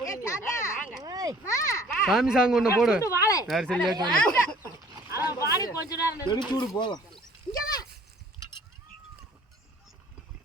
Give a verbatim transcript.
சாமி சாங் ஒண்ணு போடு. யார் சொல்லியா வாடி கொஞ்ச நேரம் எடுத்து விடு போதும்.